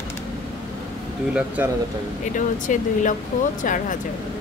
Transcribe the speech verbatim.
দুই লাখ চার হাজার টাকা। এটা হচ্ছে দুই লক্ষ চার হাজার।